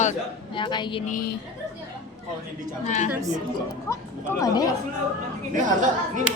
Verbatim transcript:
Ya kayak gini. Nah, kok kok nggak ada? Ini harga ini